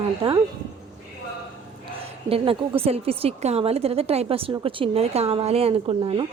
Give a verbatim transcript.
అంట అంటే నాకు ఒక సెల్ఫీ స్టిక్ కావాలి, తర్వాత ట్రైపాడ్ స్టాండ్ ఒక చిన్నది కావాలి అనుకున్నాను.